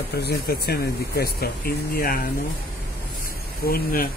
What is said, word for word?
La presentazione di questo indiano con